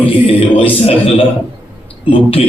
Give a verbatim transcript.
ವಯಸ್ಸಾಗಲ್ಲ, ಮುಪ್ಪಿದೆ.